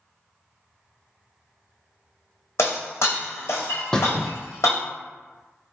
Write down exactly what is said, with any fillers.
(no speech)